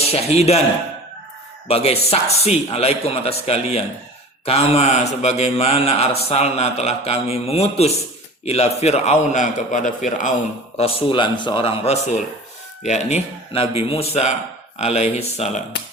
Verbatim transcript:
syahidan, sebagai saksi alaikum atas kalian, kama sebagaimana arsalna telah kami mengutus ila fir'auna kepada Fir'aun rasulan seorang rasul, yakni Nabi Musa alaihi salam.